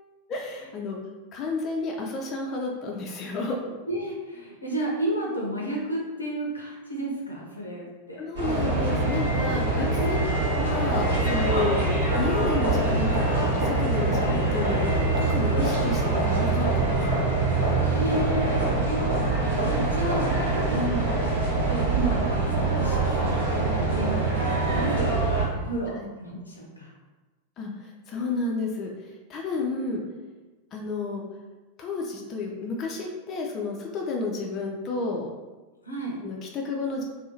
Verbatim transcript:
あの、完全に朝シャン派だったんですよ。え、え、じゃあ、今と真逆っていう感じですか？それって。そうなんです。なんか学生の頃は、その、家での時間とか、外での時間っていうのを特に意識したことはなかったんですね。へえ。あ、じゃあ、うん、え、今はその意識されていて、なぜお風呂はい。なんでしょうか？あ、そうなんです。多分、あの、当時という昔って、その外での自分と、はい。あの帰宅後のじ